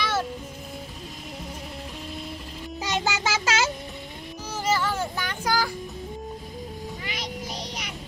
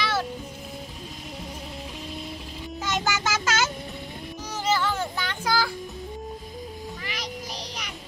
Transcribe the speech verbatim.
Tay tay tay tay. Rồi ôm được bạc sao? Mai liền.